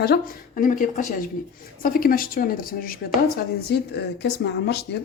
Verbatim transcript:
حاجه، انا ما كيبقاش يعجبني. صافي كما شفتوا انا درت هنا جوج بيضات، غادي نزيد كاس ما عمرش ديال